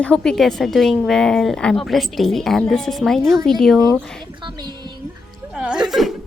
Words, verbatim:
Hope you guys are doing well. I'm Presti and this is my new video.